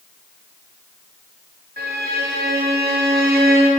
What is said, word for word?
(no speech)